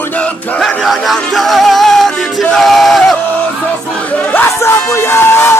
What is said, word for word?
Anyanyamka, Nitino, Asabuya.